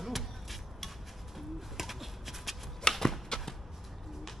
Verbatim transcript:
(no speech)